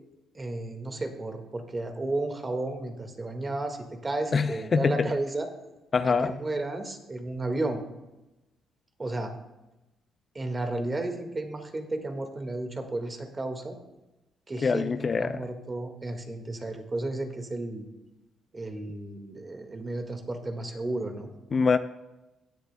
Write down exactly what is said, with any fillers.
eh, no sé, por porque hubo un jabón mientras te bañabas y te caes y te da la cabeza y te Ajá. mueras en un avión. O sea, en la realidad dicen que hay más gente que ha muerto en la ducha por esa causa que Que alguien gente que que ha muerto en accidentes aéreos. Por eso dicen que es el, el, eh, el medio de transporte más seguro, ¿no? ma